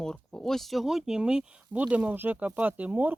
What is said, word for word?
моркву. Ось сьогодні ми будемо вже копати моркву.